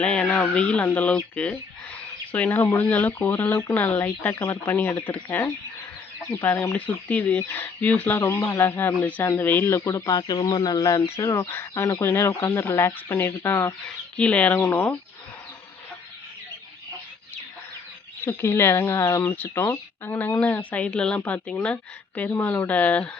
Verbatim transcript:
ஏன்னா வெயில் அந்தளவுக்கு. ஸோ என்னால் முடிஞ்ச அளவுக்கு ஓரளவுக்கு நான் லைட்டாக கவர் பண்ணி எடுத்திருக்கேன். பாருங்கள் அப்படி சுற்றி இது வியூஸ்லாம் ரொம்ப அழகாக இருந்துச்சு. அந்த வெயிலில் கூட பார்க்க ரொம்ப நல்லா இருந்துச்சு. அங்கே கொஞ்சம் நேரம் உட்காந்து ரிலாக்ஸ் பண்ணிட்டு தான் கீழே இறங்கணும். ஸோ கீழே இறங்க ஆரம்பிச்சிட்டோம். அங்கே நாங்கள் சைட்லலாம் பார்த்திங்கன்னா பெருமாளோட